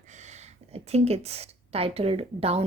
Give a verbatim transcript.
I think it's titled Down